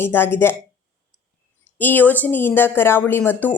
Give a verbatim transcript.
ಇದಾಗಿದೆ. ಈ ಯೋಜನೆಯಿಂದ ಕರಾವಳಿ ಮತ್ತು